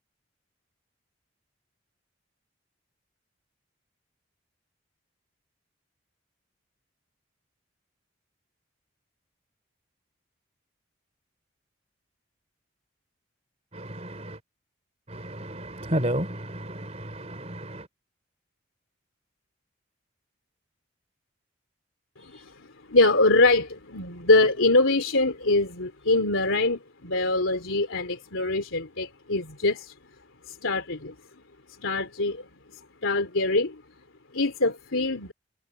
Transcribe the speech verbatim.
Hello. Yeah, right. The innovation is in marine biology and exploration. Tech is just started. Starting, staggering. It's a field